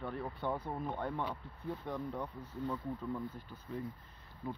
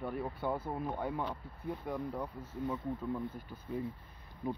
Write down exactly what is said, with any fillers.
Da die Oxalsäure nur einmal appliziert werden darf, ist es immer gut, wenn man sich deswegen